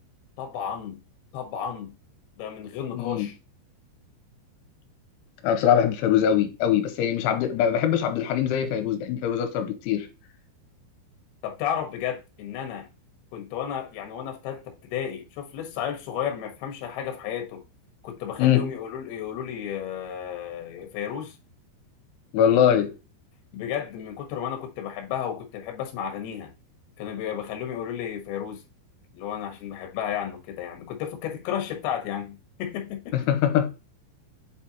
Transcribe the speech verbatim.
طبعا طبعا، ده من غير امم نقاش. انا بصراحه بحب فيروز قوي قوي، بس يعني مش عبد ما بحبش عبد الحليم زي فيروز، بحب فيروز اكتر بكتير. طب تعرف بجد ان انا كنت وانا يعني وانا في ثالثه ابتدائي، شوف لسه عيل صغير ما يفهمش اي حاجه في حياته، كنت بخليهم امم يقولوا لي يقولوا لي آه، فيروز. والله. بجد من كتر ما انا كنت بحبها وكنت بحب اسمع اغانيها، كانوا بي- بخليهم يقولوا لي فيروز، اللي هو انا عشان بحبها يعني وكده، يعني كنت ف- كانت الكراش بتاعتي يعني.